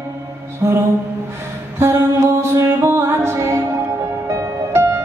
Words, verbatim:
서로 다른 곳을 보았지.